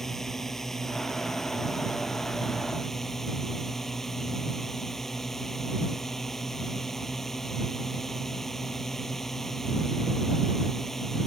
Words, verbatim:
(no speech)